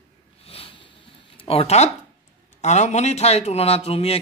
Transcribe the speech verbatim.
অৰ্থাৎ আৰম্ভণি ঠাইৰ তুলনাত ৰুমিয়ে